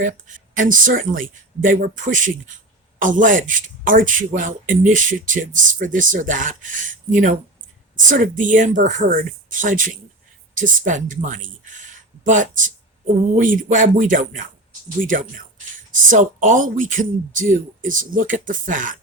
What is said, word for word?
And certainly they were pushing alleged Archewell initiatives for this or that, you know, sort of the Amber Heard pledging to spend money. But we, well, we don't know. We don't know. So all we can do is look at the fact